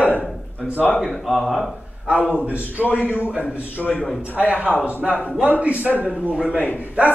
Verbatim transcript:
Und sagen, aha, I will destroy you and destroy your entire house. Not one descendant will remain. That's